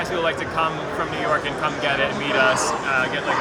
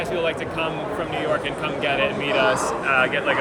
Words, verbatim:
People like to come from New York and come get it and meet us, uh, get like